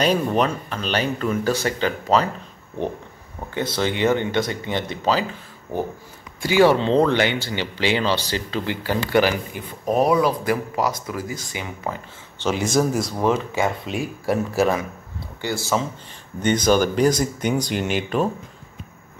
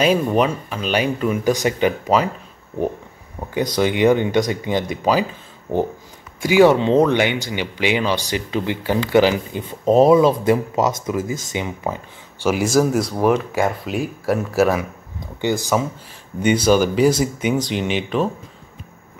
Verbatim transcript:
line one and line two intersect at point O. Okay, so here intersecting at the point O. Three or more lines in a plane are said to be concurrent if all of them pass through the same point. So listen this word carefully, concurrent. Okay, some these are the basic things you need to